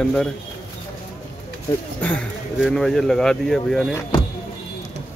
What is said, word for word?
अंदर rain visor लगा दिया भैया ने।